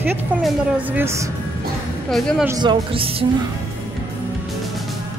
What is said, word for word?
Фетками на развес. А где наш зал, Кристина?